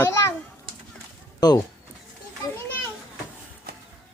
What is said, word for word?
Go.